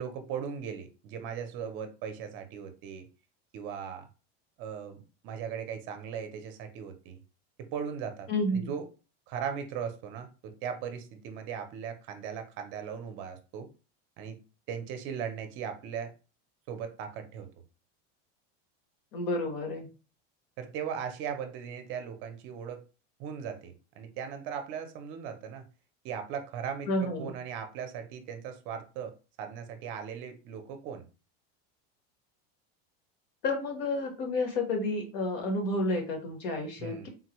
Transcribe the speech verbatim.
लोकं पळून गेले, जे माझ्यासोबत पैशासाठी होते किंवा अ, माझ्याकडे काही चांगलं आहे त्याच्यासाठी होते. ते पळून जातात हं, आणि हं. जो खरा मित्र असतो ना, तो त्या परिस्थितीमध्ये आपल्या खांद्याला खांदा लावून उभा असतो आणि त्यांच्याशी लढण्याची आपल्यासोबत ताकद ठेवतो. बरोबर आहे. तर तेव्हा अशी या पद्धतीने त्या लोकांची ओळख होऊन जाते आणि त्यानंतर आपल्याला समजून जातं ना, की आपला खरा हां, मित्र कोण हां. आणि आपल्यासाठी त्यांचा स्वार्थ साधण्यासाठी आलेले लोकं कोण? तर मग अ, तुम्ही असं कधी अ, अनुभवलंय का तुमच्या आयुष्यात, की हं.